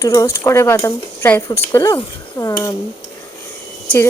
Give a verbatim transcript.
একটু রোস্ট করে বাদাম ড্রাই ফ্রুটসগুলো চিড়ে